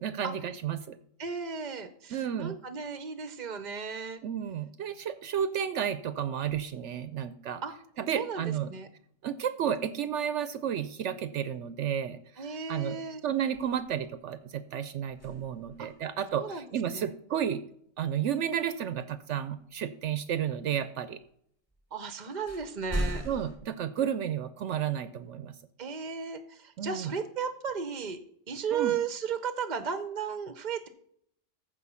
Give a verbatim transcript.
な感じあ、がします。ええ、なんうん。かね、いいですよね。うん。で、しょ商店街とかもあるしね、なんか、あ、食べそうなんあの、ですね。うん、結構駅前はすごい開けてるので、へあの、え。そんなに困ったりとかは絶対しないと思うのあ、で。で、あと、そうなんです今すっね。ごい、あの、有名なレストランがたくさん出店してるので、やっぱり。あ、そうなんですね。うん、だからグルメには困らないと思います。ええ、じゃあ、それっうん。てやっぱり、移住うん。する方がだんだん増えて